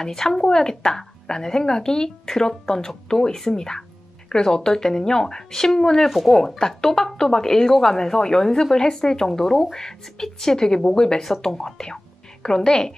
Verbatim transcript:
많이 참고해야겠다라는 생각이 들었던 적도 있습니다. 그래서 어떨 때는요, 신문을 보고 딱 또박또박 읽어가면서 연습을 했을 정도로 스피치에 되게 목을 맸었던 것 같아요. 그런데